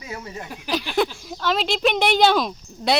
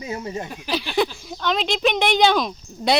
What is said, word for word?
અમે ટિફિન દઈ જાઉં